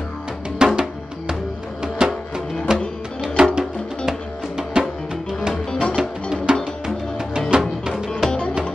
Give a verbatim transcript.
(no speech)